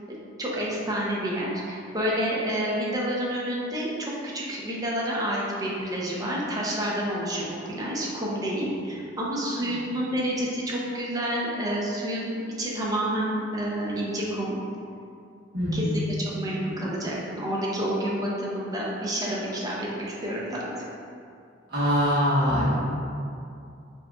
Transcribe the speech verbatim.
Çok efsane bir yer. Böyle, eee, villaların önünde çok küçük villalara ait bir plajı var. Taşlardan oluşuyor bu plaj, kum değil ama suyunun derecesi çok güzel. Eee, suyun içi tamamen, eee, inci kum. Kesinlikle çok memnun kalacaksın. Oradaki o gün batımında bir şarap ikram etmek istiyorum sana.